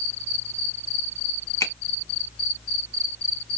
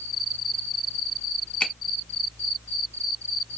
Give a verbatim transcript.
(no speech)